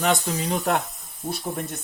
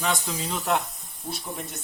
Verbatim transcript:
piętnastu minutach łóżko będzie